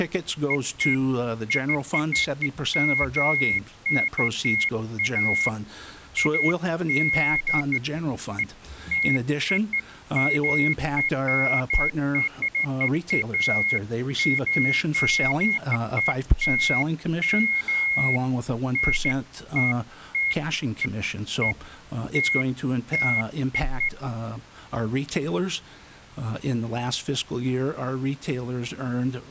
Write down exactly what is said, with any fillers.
Tickets goes to uh, the general fund. seventy percent of our draw games net proceeds go to the general fund. So it will have an impact on the general fund. In addition, uh, it will impact our uh, partner uh, retailers out there. They receive a commission for selling, uh, a five percent selling commission, uh, along with a one percent uh, cashing commission. So uh, it's going to imp uh, impact uh, our retailers. Uh, in the last fiscal year, our retailers earned